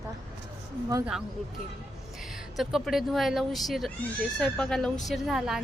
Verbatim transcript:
मग आंघोळ केली. तर कपडे धुवायला उशीर म्हणजे स्वयंपाकाला उशीर झाला.